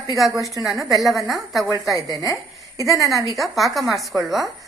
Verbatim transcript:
ಕಪ್ಪಿಗಾಗುವಷ್ಟು ನಾನು ಬೆಲ್ಲವನ್ನ ತಗೊಳ್ತಾ ಇದ್ದೇನೆ. ಇದನ್ನ ನಾವೀಗ ಪಾಕ ಮಾಡಿಸ್ಕೊಳ್ಳುವ.